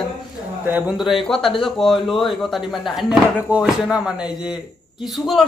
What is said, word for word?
বন্ধুরা এই কথাটা যে কইলো এই কথাটি মানে অন্যরা কইছে না মানে যে কিছু